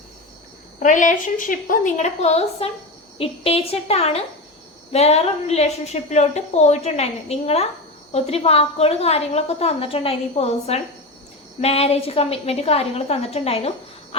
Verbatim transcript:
Relationship നിങ്ങളുടെ person ഇട്ടേച്ചിട്ടാണ് വേറൊരു റിലേഷൻഷിപ്പിലോട്ട് പോയിട്ടുണ്ടായിരുന്നു. നിങ്ങളെ ഒത്തിരി വാക്കുകൾ കാര്യങ്ങളൊക്കെ തന്നിട്ടുണ്ടായിരുന്നു ഈ പേഴ്സൺ. മാരേജ് കമ്മിറ്റ്മെന്റ് കാര്യങ്ങൾ തന്നിട്ടുണ്ടായിരുന്നു.